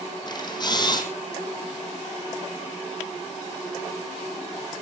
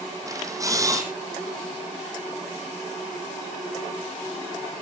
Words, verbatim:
(no speech)